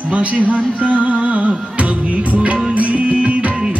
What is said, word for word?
বাঁশি হানতাম আমি কলি